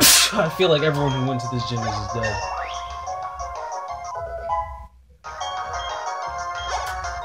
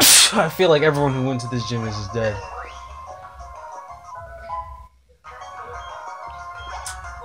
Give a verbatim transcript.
I feel like everyone who went to this gym is just dead.